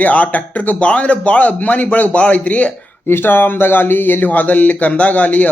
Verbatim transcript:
ಆ ಟ್ರ್ಯಾಕ್ಟರ್ಗೆ ಭಾಳ ಅಂದ್ರೆ ಭಾಳ ಅಭಿಮಾನಿ ಬಳಗ ಭಾಳ ಐತ್ರಿ. ಇನ್ಸ್ಟಾಗ್ರಾಮ್ದಾಗ ಆಗಲಿ ಎಲ್ಲಿ ಹೋದಲ್ಲಿ ಕಂದಾಗಲಿ